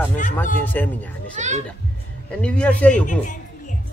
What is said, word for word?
no sma dwen say me nya ne say oda eni wi ase ye hu